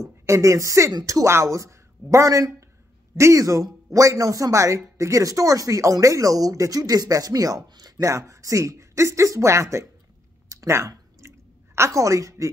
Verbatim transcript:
and then sitting two hours burning diesel, waiting on somebody to get a storage fee on their load that you dispatched me on. Now, see, this this is where I think. Now, I call these,